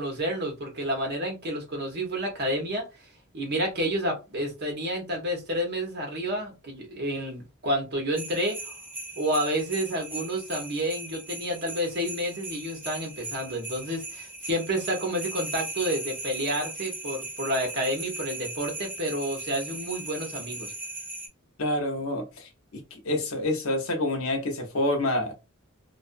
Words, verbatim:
conocernos, porque la manera en que los conocí fue en la academia, y mira que ellos tenían tal vez tres meses arriba que yo, en cuanto yo entré, o a veces algunos también, yo tenía tal vez seis meses y ellos estaban empezando. Entonces siempre está como ese contacto de, de pelearse por, por la academia y por el deporte, pero se hacen muy buenos amigos. Claro, y eso, eso, esa comunidad que se forma,